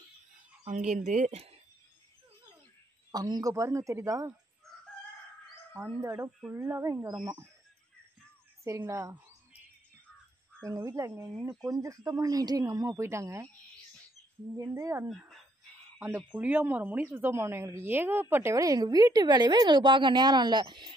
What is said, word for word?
அங்கேருந்து அங்கே பாருங்கள் தெரியுதா, அந்த இடம் ஃபுல்லாகவே எங்கள் இடம் தான். சரிங்களா, எங்கள் வீட்டில் இங்கே இன்னும் கொஞ்சம் சுத்தமாக பண்ணிட்டு எங்கள் அம்மா போயிட்டாங்க. இங்கேருந்து அந்த அந்த புளியா மரம் முடி சுத்தம் பண்ணணும். எங்களுக்கு ஏகப்பட்ட வேலை, எங்கள் வீட்டு வேலையவே எங்களுக்கு பார்க்க நேரம் இல்லை.